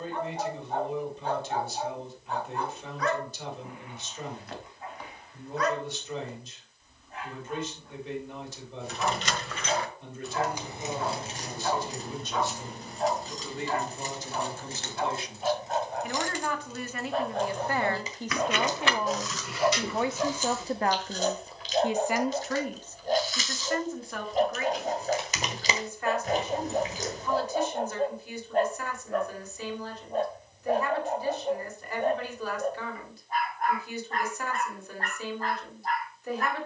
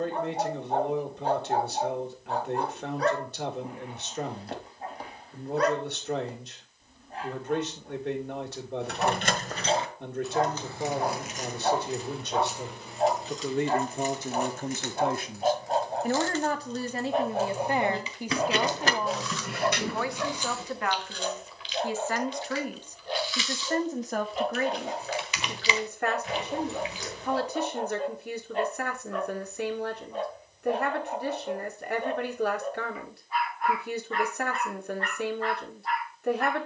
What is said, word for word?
A great meeting of the royal party was held at the Fountain Tavern in Strand, and Roger L'Estrange, who had recently been knighted by the King and returned to Parliament by the city of Winchester, took a leading part in their consultations. In order not to lose anything of the affair, he scales the walls, he hoists himself to balconies, he ascends trees, he suspends himself to gratings, he clings fast to chimneys. Politicians are confused with assassins in the same legend. They have a tradition as to everybody's last garment, confused with assassins in the same legend. They have a